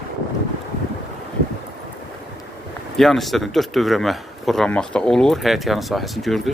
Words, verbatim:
Yan hissədən dörd dövrəmə fırlanmaqda olur. Həyət yanı sahəsini gördünüz.